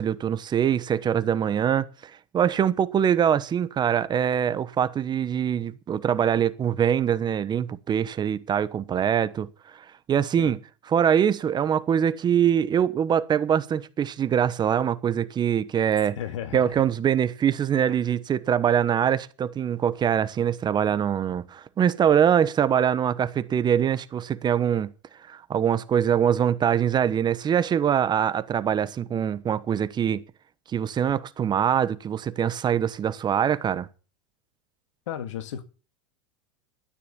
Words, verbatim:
eu tô no seis, sete horas da manhã. Eu achei um pouco legal assim, cara, é o fato de, de- de eu trabalhar ali com vendas, né? Limpo o peixe ali e tal e completo. E assim, fora isso, é uma coisa que eu, eu ba- pego bastante peixe de graça lá, é uma coisa que, que é, que é, que é um dos benefícios, né, ali de você trabalhar na área, acho que tanto em qualquer área assim, né, se trabalhar num, num restaurante, trabalhar numa cafeteria ali, né, acho que você tem algum, algumas coisas, algumas vantagens ali, né? Você já chegou a, a- a trabalhar assim com, com uma coisa que, que você não é acostumado, que você tenha saído assim da sua área, cara? Cara, já se